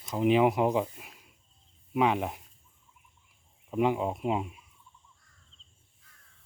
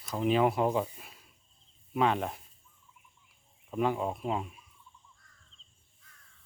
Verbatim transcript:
เขาเหนียวเขาก็มาดละกำลังออกห่วง